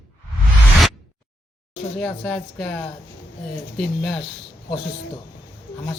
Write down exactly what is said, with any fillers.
আছে আজকে তিন মাস অসুস্থ। আমার